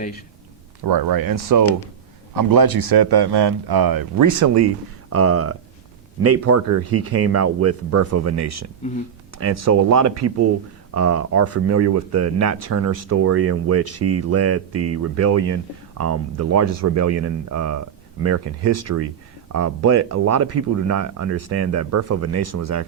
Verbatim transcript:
nation. Right, right. And so I'm glad you said that, man. Uh, recently, uh, Nate Parker, he came out with Birth of a Nation. Mm-hmm. And so a lot of people uh, are familiar with the Nat Turner story in which he led the rebellion, um, the largest rebellion in uh, American history. Uh, but a lot of people do not understand that Birth of a Nation was ac